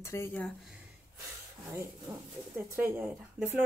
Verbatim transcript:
Estrella, a ver, no, de estrella era, de flor.